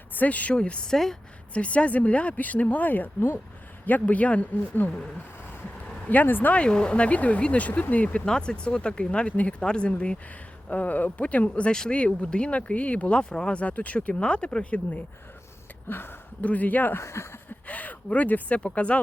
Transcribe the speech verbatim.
Це що і все? Це вся земля, більш немає. Ну, якби я, ну, я не знаю, на відео видно, що тут не п'ятнадцять соток і навіть не гектар землі. Потім зайшли у будинок і була фраза, а тут що, кімнати прохідні? Друзі, я вроді все показала.